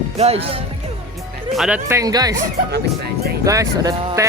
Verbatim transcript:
Guys, ada tank guys. Guys, ada tank.